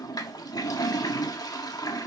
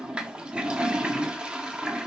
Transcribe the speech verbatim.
(no speech)